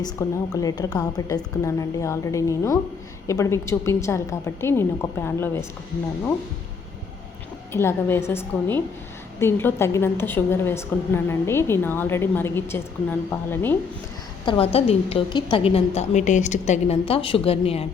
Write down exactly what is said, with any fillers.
తీసుకున్న ఒక litre కాగపెట్టేసుకున్నానండి already నేను. ఇప్పుడు మీకు చూపించాలి కాబట్టి నేను ఒక ప్యాన్లో వేసుకుంటున్నాను. ఇలాగ వేసేసుకొని దీంట్లో తగినంత షుగర్ వేసుకుంటున్నానండి. నేను ఆల్రెడీ మరిగిచ్చేసుకున్నాను పాలని. తర్వాత దీంట్లోకి తగినంత మీ టేస్ట్కి తగినంత షుగర్ని యాడ్